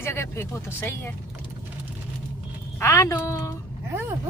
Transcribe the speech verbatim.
जगह फेंको तो सही है। आनो